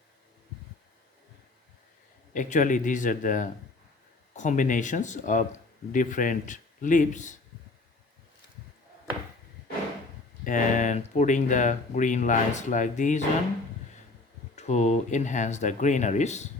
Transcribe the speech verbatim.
Actually, these are the combinations of different leaves, and putting the green lines like these one to enhance the greeneries.